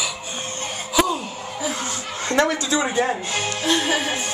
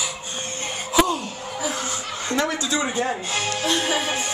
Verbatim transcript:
And then we have to do it again.